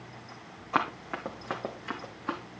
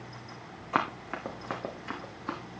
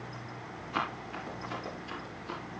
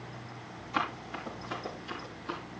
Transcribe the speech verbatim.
(no speech)